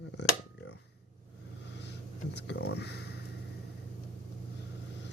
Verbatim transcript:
There we go. It's going.